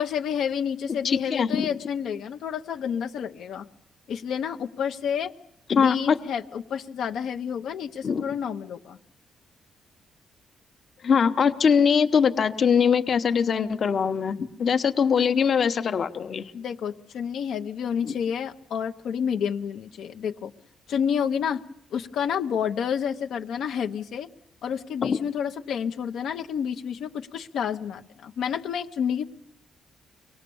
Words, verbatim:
से भी हैवी नीचे से भी ठीक हैवी, है। तो ये अच्छा नहीं लगेगा ना, थोड़ा सा गंदा सा लगेगा। इसलिए ना ऊपर से हाँ बीस और है, ऊपर से ज्यादा हैवी होगा, नीचे से थोड़ा नॉर्मल होगा। हाँ और चुन्नी तू बता, चुन्नी में कैसा डिजाइन करवाऊँ मैं? जैसा तू बोलेगी मैं वैसा करवा दूंगी। देखो चुन्नी हैवी भी होनी चाहिए और थोड़ी मीडियम भी होनी चाहिए। देखो चुन्नी होगी ना, उसका ना बॉर्डर्स ऐसे कर देना हैवी से, और उसके बीच में थोड़ा सा प्लेन छोड़ देना, लेकिन बीच बीच में कुछ कुछ फ्लावर्स बना देना। मैं ना तुम्हें एक चुन्नी की